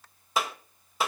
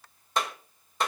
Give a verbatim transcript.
(no speech)